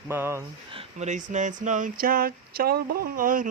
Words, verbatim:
បងម្ដីស្នេហ៍ស្នងចាក់ចោលបងឲ្យ